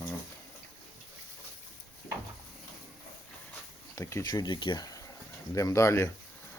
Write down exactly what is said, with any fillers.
Такі чудики. Йдемо далі.